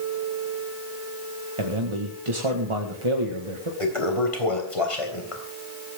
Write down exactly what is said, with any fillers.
Evidently disheartened by the failure of their foot. The Gerber toilet flushing.